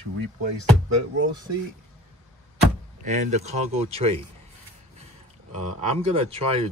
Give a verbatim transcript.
to replace the third row seat and the cargo tray. Uh, I'm gonna try to